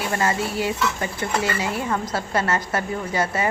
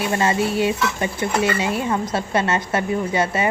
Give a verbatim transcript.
बना दी। ये सिर्फ बच्चों के लिए नहीं, हम सबका नाश्ता भी हो जाता है।